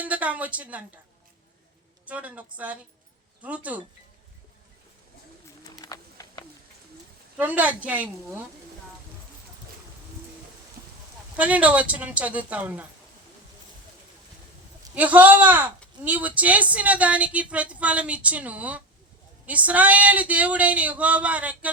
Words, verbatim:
ఎందుకు ఆమె వచ్చిందంట చూడండి ఒకసారి. రూతు రెండో అధ్యాయము పన్నెండవ వచనం చదువుతా ఉన్నా. యెహోవా నీవు చేసిన దానికి ప్రతిఫలం ఇచ్చును, ఇశ్రాయేలు దేవుడైన యెహోవా రెక్కల